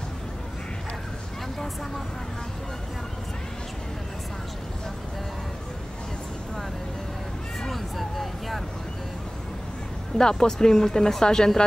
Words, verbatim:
Mi-am dat seama că în natură chiar poți să primești multe mesaje legate de viețuitoare, de frunze, de iarbă, de... Da, poți primi multe mesaje, într-adevăr.